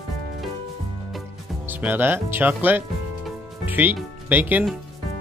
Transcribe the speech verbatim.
Smell that? Chocolate? Treat? Bacon?